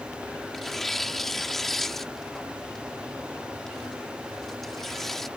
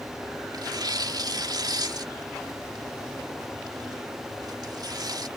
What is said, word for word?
(no speech)